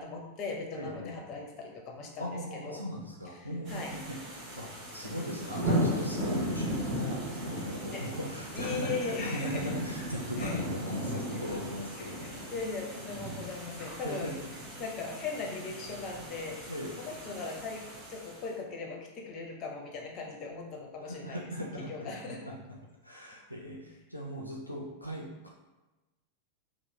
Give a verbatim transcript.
思ってベトナムで働いてたりとかもしたんですけど、そうなんですか。はい。すごいですね。いえいえいえ。いやいや、とてもございません。多分なんか変な履歴書があって、この人ならちょっと声かければ来てくれるかもみたいな感じで思ったのかもしれないです、企業が。えー、じゃあもうずっと海